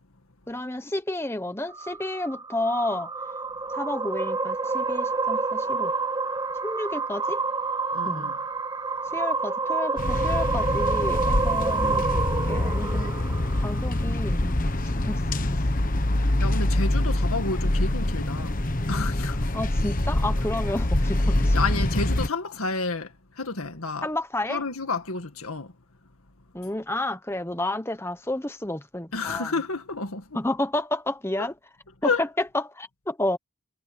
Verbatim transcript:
그러면 십이 일이거든? 십이 일부터 사박 오 일이니까 십이, 십삼, 십사, 십오, 십육 일까지? 응. 응. 수요일까지, 토요일부터 수요일까지 해서 이게 가격이 야 근데 제주도 사박 오 일 좀 길긴 길다. 아 진짜? 아 그러면 어디서? 아니 제주도 삼박 사 일 해도 돼. 나 삼박 사 일? 하루 휴가 아끼고 좋지. 어. 음, 아 그래 너 나한테 다 쏠줄 수는 없으니까. 미안. 어.